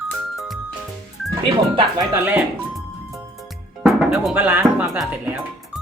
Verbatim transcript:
ที่ผมตักไว้ตอนแรกแล้วผมก็ล้างความสะอาดเสร็จแล้ว